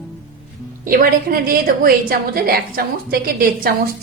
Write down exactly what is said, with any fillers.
এবার এখানে দিয়ে দেবো এই চামচের এক চামচ থেকে দেড় চামচ